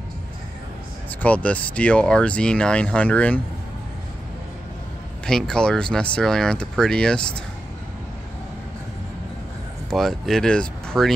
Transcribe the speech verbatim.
It's called the Stihl R Z nine hundred. Paint colors necessarily aren't the prettiest, but it is pretty